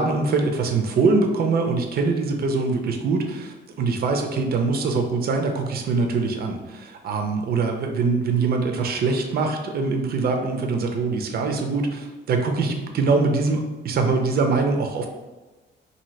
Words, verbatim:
Umfeld etwas empfohlen bekomme und ich kenne diese Person wirklich gut und ich weiß, okay, dann muss das auch gut sein, dann gucke ich es mir natürlich an. Ähm, oder wenn, wenn jemand etwas schlecht macht ähm, im privaten Umfeld und sagt, oh, die ist gar nicht so gut, dann gucke ich genau mit diesem, ich sag mal, mit dieser Meinung auch auf